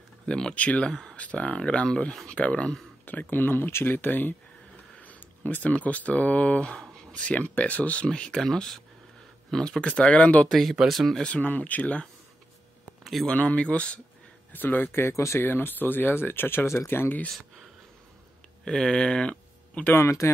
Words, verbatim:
de mochila. Está grande el cabrón. Trae como una mochilita ahí. Este me costó cien pesos mexicanos. Nomás porque está grandote y parece un, es una mochila. Y bueno, amigos, esto es lo que he conseguido en estos días de chácharas del tianguis. Eh, últimamente